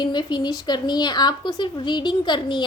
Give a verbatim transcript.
इनमें फिनिश करनी है, आपको सिर्फ रीडिंग करनी है।